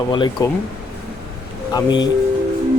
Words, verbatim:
আসসালামু আলাইকুম। আমি